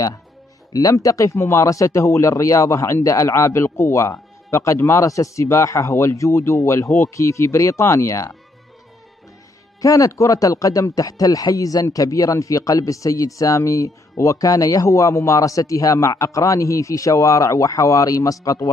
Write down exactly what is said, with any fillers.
لم تقف ممارسته للرياضة عند ألعاب القوى، فقد مارس السباحة والجودو والهوكي في بريطانيا. كانت كرة القدم تحتل حيزا كبيرا في قلب السيد سامي، وكان يهوى ممارستها مع أقرانه في شوارع وحواري مسقط